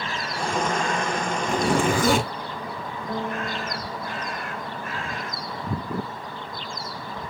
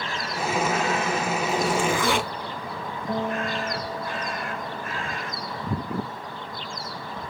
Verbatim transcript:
(no speech)